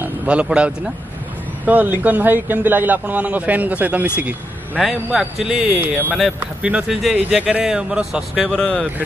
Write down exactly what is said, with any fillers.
भल पढ़ा होची ना तो लिंकन भाई केमती लागला आपण मानक फैन के सहित मिसिकी नाइ मु एक्चुअली माने हैप्पी नथिल जे ई जगह रे मोर सब्सक्राइबर